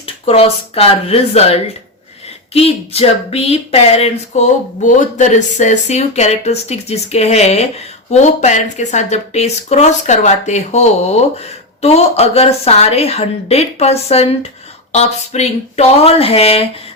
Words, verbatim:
cross का result कि जब भी पेरेंट्स को बोथ द रिसेसिव कैरेक्टरिस्टिक्स जिसके हैं वो पेरेंट्स के साथ जब टेस्ट क्रॉस करवाते हो तो अगर सारे हंड्रेड परसेंट ऑफस्प्रिंग टॉल है